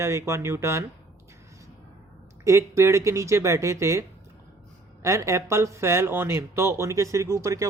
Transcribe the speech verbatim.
एक बार न्यूटन एक पेड़ के नीचे बैठे थे, an apple fell on him, तो उनके सिर के ऊपर क्या